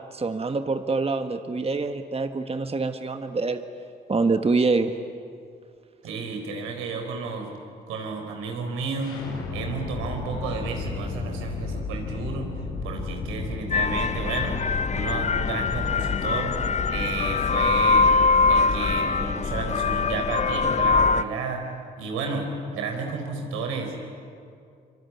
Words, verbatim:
sonando por todos lados, donde tú llegues y estés escuchando esa canción es de él, donde tú llegues. Sí, créeme que yo con los, con los amigos míos hemos tomado un poco de veces con esa canción que sacó el Churo, porque es que definitivamente, bueno, uno, un gran compositor, eh, fue el que compuso la canción Ya Pa' Ti, que la va a pegar, y bueno, grandes compositores